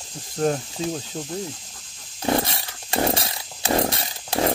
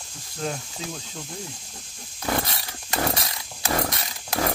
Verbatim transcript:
Let's uh, see what she'll do.